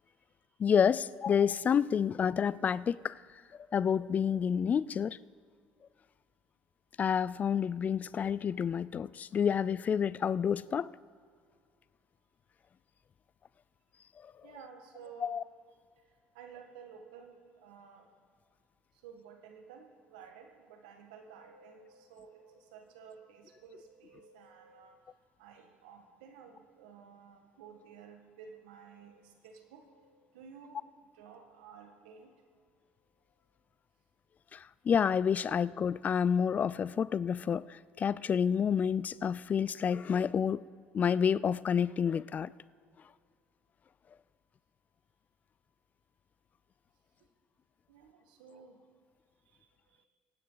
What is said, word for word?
Yes, there is something uh, therapeutic about being in nature. I have found it brings clarity to my thoughts. Do you have a favorite outdoor spot? Yeah, so I love the local uh, so botanical garden, botanical garden. So it's a, such a peaceful space, and uh, I often uh, uh, go there with my sketchbook. Do you draw or paint? Yeah, I wish I could. I'm more of a photographer. Capturing moments uh, feels like my own, my way of connecting with art. Yeah, so